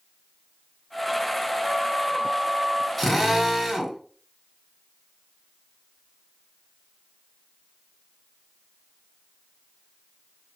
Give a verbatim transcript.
(no speech)